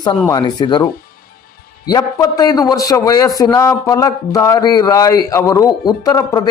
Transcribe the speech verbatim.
ಸನ್ಮಾನಿಸಿದರು. ಎಪ್ಪತ್ತೈದು ವರ್ಷ ವಯಸ್ಸಿನ ಪಲಕ್ಧಾರಿ ರಾಯ್ ಅವರು ಉತ್ತರ ಪ್ರದೇಶ